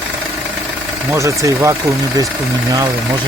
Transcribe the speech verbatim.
Може цей вакуум десь поміняли, може